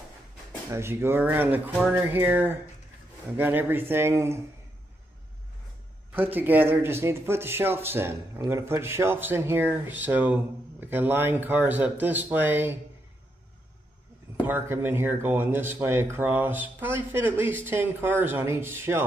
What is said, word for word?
As you go around the corner here, I've got everything put together. Just need to put the shelves in. I'm going to put shelves in here so we can line cars up this way, park them in here going this way across. Probably fit at least ten cars on each shelf.